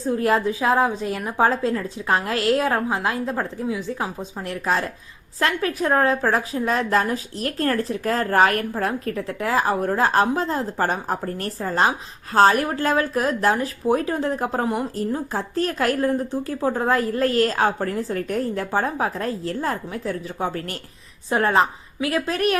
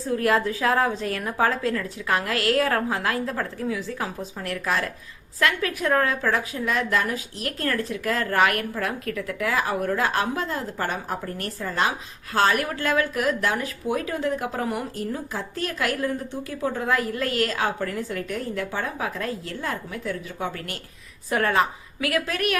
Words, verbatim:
சூர்யா, துஷாரா விஜயன்னு பல பேர் நடிச்சிருக்காங்க. ஏ ஆர் ரஹ்மான் தான் இந்த படத்துக்கு மியூசிக் கம்போஸ் பண்ணியிருக்காரு. சன் பிக்சரோட ப்ரொடக்ஷன்ல தனுஷ் இயக்கி நடிச்சிருக்க ராயன் படம் கிட்டத்தட்ட அவரோட ஐம்பதாவது படம் அப்படின்னே சொல்லலாம். ஹாலிவுட் லெவலுக்கு தனுஷ் போயிட்டு வந்ததுக்கு அப்புறமும் இன்னும் கத்திய கையில இருந்து தூக்கி போடுறதா இல்லையே அப்படின்னு சொல்லிட்டு இந்த படம் பாக்குற எல்லாருக்குமே தெரிஞ்சிருக்கும் அப்படின்னே சொல்லலாம். மிகப்பெரிய